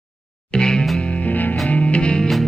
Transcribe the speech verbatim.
(no speech)